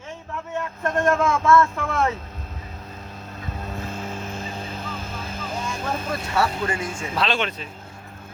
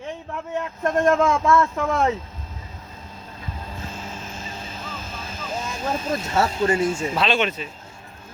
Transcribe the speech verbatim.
এইভাবে একসাথে যাবা বাস সবাই। একবার পুরো ঝাঁপ করে নিয়েছে, ভালো করেছে।